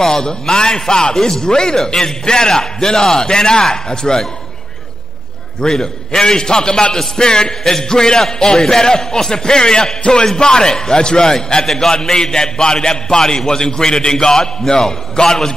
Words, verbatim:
Father, my Father, is greater, is better than I. Than I. That's right. Greater. Here he's talking about the Spirit is greater or greater. better or superior to his body. That's right. After God made that body, that body wasn't greater than God. No. God was